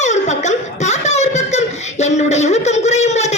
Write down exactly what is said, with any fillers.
ஒரு பக்கம் தாத்தா ஒரு பக்கம். என்னுடைய ஊக்கம் குறையும் போது